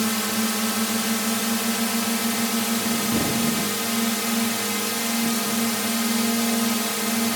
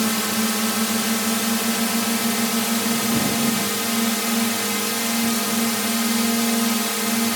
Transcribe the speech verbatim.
(no speech)